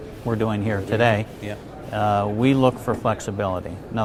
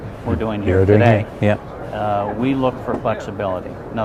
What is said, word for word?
we're doing here today, yeah. uh, we look for flexibility. Now,